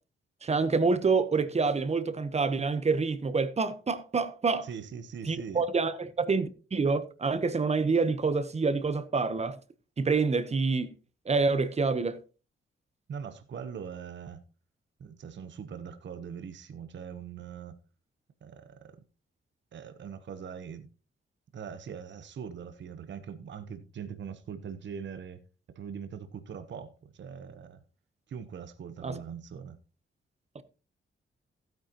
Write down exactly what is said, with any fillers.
C'è anche molto orecchiabile, molto cantabile, anche il ritmo, quel pa pa pa pa. Sì, sì, sì, Ti sì. voglia anche a sentire, anche se non hai idea di cosa sia, di cosa parla, ti prende, ti è orecchiabile. No, no, su quello è... cioè, sono super d'accordo, è verissimo. Cioè, è un, eh, è è una cosa... eh, sì, è assurda alla fine, perché anche, anche gente che non ascolta il genere è proprio diventato cultura pop. Cioè, chiunque l'ascolta Ah, quella canzone.